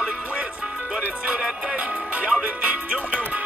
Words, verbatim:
But until that day, y'all in deep doo-doo.